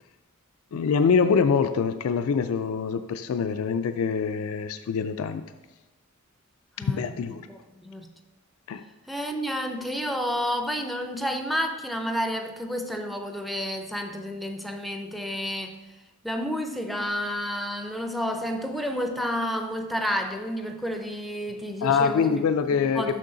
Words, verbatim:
Li ammiro pure molto perché alla fine sono persone veramente che studiano tanto. Eh, Beati loro. certo. Eh, E niente, io poi non c'è in macchina magari è perché questo è il luogo dove sento tendenzialmente la musica, non lo so, sento pure molta, molta radio, quindi per quello ti, ti Ah, dicevo che quindi quello un che, po' che